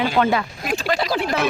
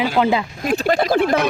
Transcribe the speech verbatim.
కొండ